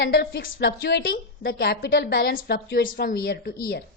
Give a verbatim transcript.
Under fixed fluctuating, the capital balance fluctuates from year to year.